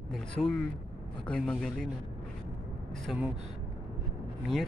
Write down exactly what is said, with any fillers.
del Sur, acá en Magdalena. Estamos miércoles.